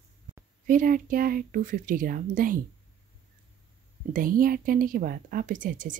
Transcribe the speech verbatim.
फिर ऐड किया है दो सौ पचास ग्राम दही। दही ऐड करने के बाद आप इसे अच्छे से